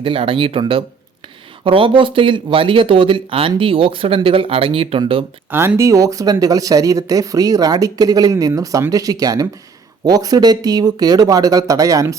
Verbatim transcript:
ഇതിൽ അടങ്ങിയിട്ടുണ്ട്. റോബോസ്റ്റയിൽ വലിയ തോതിൽ ആൻറ്റി ഓക്സിഡൻറ്റുകൾ അടങ്ങിയിട്ടുണ്ട്. ആൻറ്റി ഓക്സിഡൻറ്റുകൾ ശരീരത്തെ ഫ്രീ റാഡിക്കലുകളിൽ നിന്നും സംരക്ഷിക്കാനും ഓക്സിഡേറ്റീവ് കേടുപാടുകൾ തടയാനും